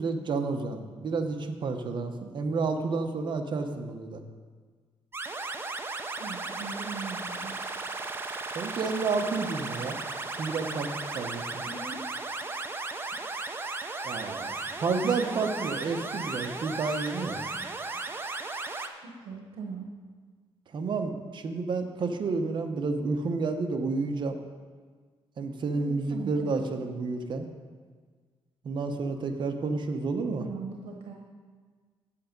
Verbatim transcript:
Direkt Can Ozan. Biraz içi parçalansın. Emre Altuğ'dan sonra açarsın bunu da. Sanki Emre Altuğ gibi ya. Biraz tanıştık kaldı. Fazla farklı. Eski biraz. Bir daha yeni mi? Tamam. Şimdi ben kaçıyorum İrem. Biraz uykum geldi de uyuyacağım. Hem senin müzikleri de açarım uyurken. Bundan sonra tekrar konuşuruz, olur mu?